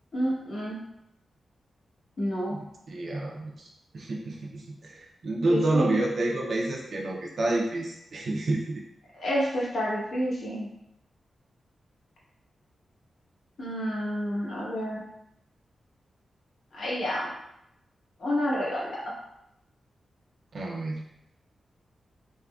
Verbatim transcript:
Mm-mm. No. Digamos. No, Y no, lo sí, que yo te digo me dices que no, que está difícil. este está difícil. Mm, a ver. Ahí ya. Una regalada. A ver.